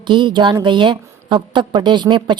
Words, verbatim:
की जान गई है। अब तक प्रदेश में